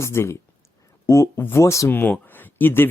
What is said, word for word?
У восьмому і дев'ятому